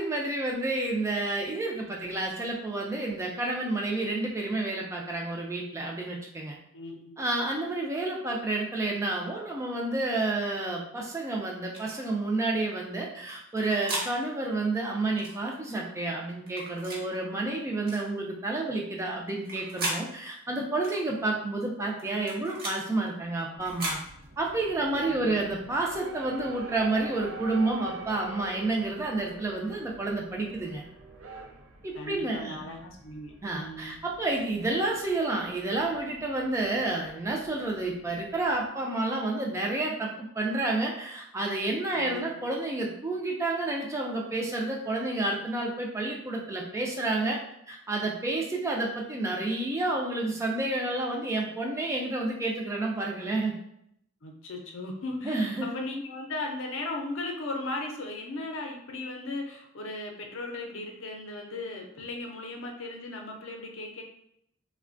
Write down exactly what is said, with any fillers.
மாதிரி வந்து இந்த இது இருக்கு பார்த்தீங்களா, சிலப்போ வந்து இந்த கணவன், மனைவி ரெண்டு பேருமே வேலை பார்க்குறாங்க ஒரு வீட்ல அப்படின்னு வச்சுக்கோங்க. ம். அ அந்த மாரி வேலை பார்க்குற இடத்துல என்ன ஆகும், நம்ம வந்து அஹ், பசங்க வந்து பசங்க முன்னாடியே வந்து ஒரு கணவர் வந்து, "அம்மா நீ காஃபி சாப்பிட்டியா?" அப்படின்னு கேட்கறதும், ஒரு மனைவி வந்து "உங்களுக்கு தலை வலிக்குதா?" அப்படின்னு கேட்கறதும், அந்த குழந்தைங்க பார்க்கும்போது, "பாத்தியா எவ்வளோ பாசமா இருக்காங்க அப்பா, அம்மா." அப்படிங்கிற மாரி ஒரு அந்த பாசத்த வந்து ஊட்டுற மாரி ஒரு குடும்பம், அப்பா, அம்மா என்னங்கிறத அந்த இடத்துல வந்து அந்த குழந்தை படிக்குதுங்க. இப்படின்னு கண்டிப்பாங்க. அழகா சொன்னீங்க. ஆ. ம். அப்ப இது இதெல்லாம் செய்யலாம். இதெல்லாம் விட்டுட்டு வந்து என்ன சொல்றது, இப்ப இருக்கிற அப்பா, அம்மாலாம் வந்து நெறைய தப்பு பண்றாங்க. அது என்ன ஆயிருதுன்னா, குழந்தைங்க தூங்கிட்டாங்கன்னு நெனச்சு அவங்க பேசுறத, குழந்தைங்க அடுத்த நாள் போய் பள்ளிக்கூடத்துல பேசுறாங்க. அத பேசிட்டு அத பத்தி நெறைய அவங்களுக்கு சந்தேகங்கள்லாம் வந்து என் பொண்ணே என்கிட்ட வந்து கேட்டுருக்கிறான்னா பாருங்களேன். அச்சச்சோ! அப்ப நீங்க வந்து அந்த நேரம் உங்களுக்கு ஒரு மாரி சொ என்னடா இப்படி வந்து ஒரு பெற்றோர்கள் இப்படி இருக்குன்னு வந்து பிள்ளைங்க மூலியமா தெரிஞ்சு நம்ம பிள்ளை இப்படி கேட்க